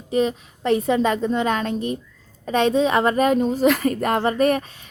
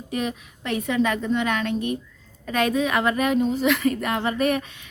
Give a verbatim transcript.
വിറ്റ് പൈസ ഉണ്ടാക്കുന്നവരാണെങ്കിൽ, അതായത് അവരുടെ ന്യൂസ് ഇത് അവരുടെ